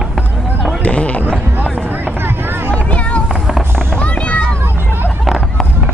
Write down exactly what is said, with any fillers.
Dang.